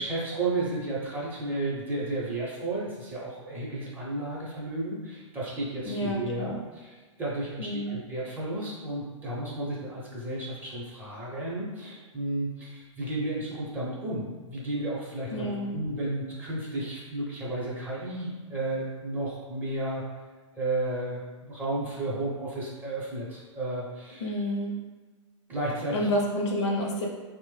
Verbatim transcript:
Geschäftsräume sind ja traditionell sehr, sehr wertvoll. Es ist ja auch erhebliches Anlagevermögen. Das steht jetzt viel Ja, leer. klar. Dadurch entsteht ein Mhm. Wertverlust und da muss man sich dann als Gesellschaft schon fragen, hm, wie gehen wir in Zukunft damit um? Wie gehen wir auch vielleicht damit Ja. um, wenn künftig möglicherweise K I, äh, noch mehr, äh, Raum für Homeoffice eröffnet? Äh Mhm. Und Gleichzeitig was könnte man aus der